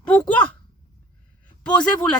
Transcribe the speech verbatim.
Pourquoi? Posez-vous la